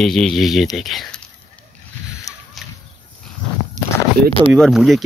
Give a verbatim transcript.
ये ये ये ये देखें, एक तो भी बार मुझे